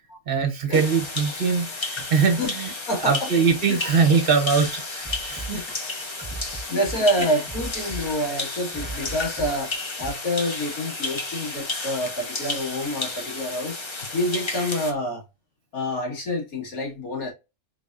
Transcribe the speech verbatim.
and can we think him? And after eating, he'll come out. That's a true thing, bro. I accept it because uh, after getting close to that uh, particular home or particular house, we get some uh, uh, additional things like bonus.